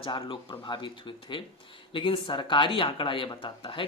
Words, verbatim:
हजार लोग प्रभावित हुए थे, लेकिन सरकारी आंकड़ा यह बताता है